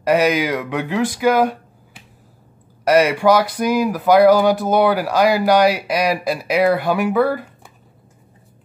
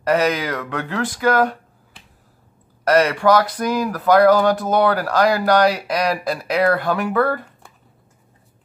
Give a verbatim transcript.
a Baguska, a Proxene, the Fire Elemental Lord, an Iron Knight, and an Air Hummingbird.